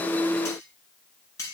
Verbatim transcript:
(no speech)